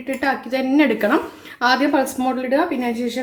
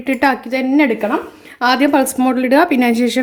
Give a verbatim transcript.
ഇട്ടിട്ട് ആക്കി തന്നെ എടുക്കണം. ആദ്യം പൾസ് മോഡിലിടുക, പിന്നെ അതിന് ശേഷം